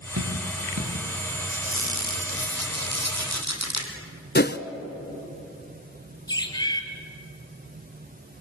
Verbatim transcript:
(no speech)